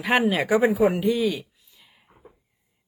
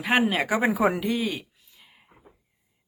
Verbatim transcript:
ท่านเนี่ยก็เป็นคนที่